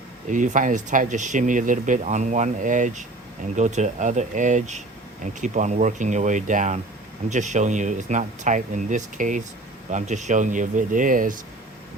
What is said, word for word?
If you find it's tight, just shimmy a little bit on one edge and go to the other edge and keep on working your way down. I'm just showing you it's not tight in this case, but I'm just showing you if it is,